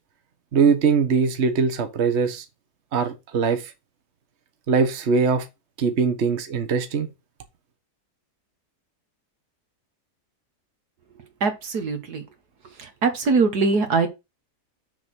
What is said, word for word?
Do you think these little surprises are life life's way of keeping things interesting? Absolutely. Absolutely. I